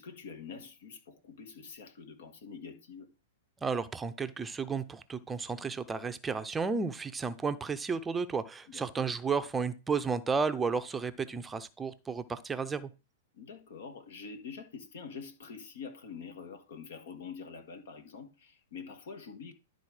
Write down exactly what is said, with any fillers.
Est-ce que tu as une astuce pour couper ce cercle de pensées négatives? Alors prends quelques secondes pour te concentrer sur ta respiration ou fixe un point précis autour de toi. Certains D'accord. joueurs font une pause mentale ou alors se répètent une phrase courte pour repartir à zéro. D'accord, j'ai déjà testé un geste précis après une erreur, comme faire rebondir la balle par exemple, mais parfois j'oublie